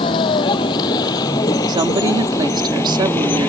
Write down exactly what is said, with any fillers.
Somebody had placed her several years